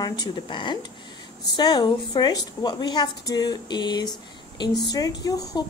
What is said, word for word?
onto the band. So first what we have to do is insert your hook